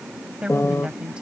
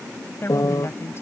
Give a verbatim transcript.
There will be nothing to